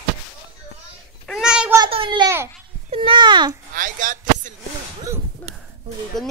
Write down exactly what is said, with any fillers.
Hôm nay qua tôi lề. Tin nào? I got this in blue.